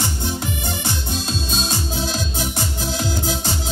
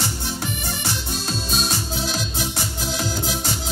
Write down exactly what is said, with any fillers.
(no speech)